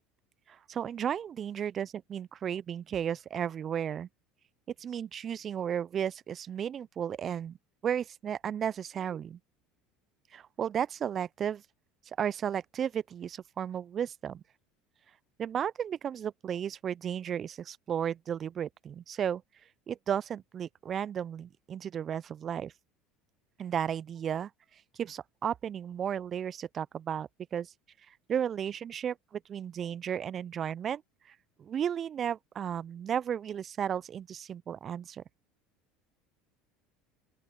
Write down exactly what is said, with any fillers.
So enjoying danger doesn't mean craving chaos everywhere. It's mean choosing where risk is meaningful and where it's ne- unnecessary. Well, that selective or selectivity is a form of wisdom. The mountain becomes the place where danger is explored deliberately, so it doesn't leak randomly into the rest of life. And that idea keeps opening more layers to talk about because the relationship between danger and enjoyment really never um, never really settles into simple answer.